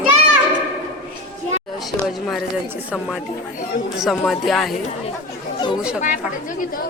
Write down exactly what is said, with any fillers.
शिवाजी महाराजांची समाधी समाधी आहे, बघू शकता.